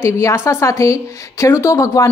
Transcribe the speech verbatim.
તેવી આશા સાથે ખેડૂતો ભગવાન